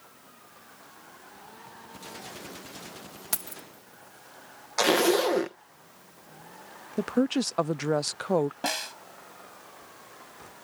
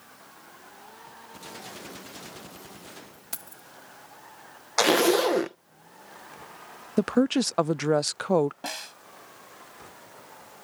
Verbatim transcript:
The purchase of a dress coat